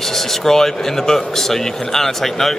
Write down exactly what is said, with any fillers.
Subscribe in the book so you can annotate notes.